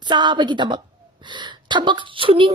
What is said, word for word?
Zaba kita bak tabak suning